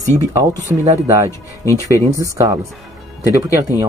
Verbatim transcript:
exibe autossimilaridade em diferentes escalas. Entendeu? Porque ela tem